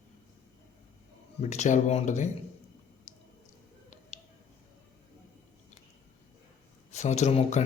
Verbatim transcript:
Bit చాలా బాగుంటుంది. సంవత్సరం మొక్క